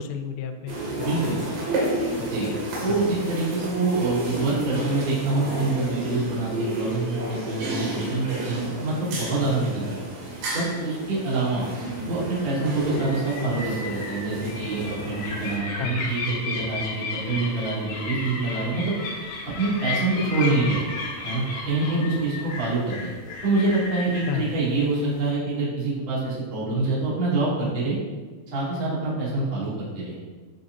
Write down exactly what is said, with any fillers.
Social media पे जी उसी तरीके से वर्क करने में देखा हूँ वीडियोस बना दी मतलब बहुत आदमी है बट उसके अलावा वो अपने पैशन को साथ साथ फॉलो करते रहते हैं जैसे कि पेंटिंग बनाना पेंटिंग कराने पेंटिंग लगाना मतलब अपने पैशन को छोड़ नहीं देते कहीं उस चीज़ को फॉलो करते हैं। तो मुझे लगता है कि तरीका ये हो सकता है कि अगर किसी के पास ऐसी प्रॉब्लम्स है तो अपना जॉब करते रहे साथ ही साथ अपना पैशन फॉलो करते रहे।